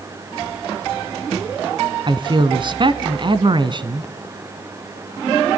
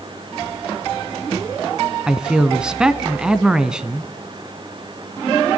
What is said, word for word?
I feel respect and admiration